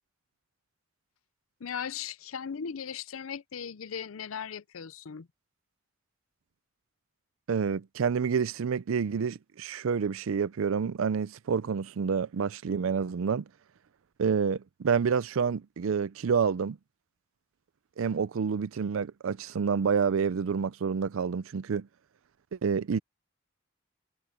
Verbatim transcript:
Miraç, kendini geliştirmekle ilgili neler yapıyorsun? Ee, kendimi geliştirmekle ilgili şöyle bir şey yapıyorum. Hani spor konusunda başlayayım en azından. Ee, ben biraz şu an e, kilo aldım. Hem okulu bitirmek açısından bayağı bir evde durmak zorunda kaldım. Çünkü e, ilk